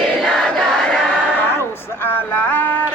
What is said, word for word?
पाऊस आला